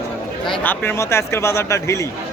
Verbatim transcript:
আপনার মতে আজকের বাজারটা ঢিলি?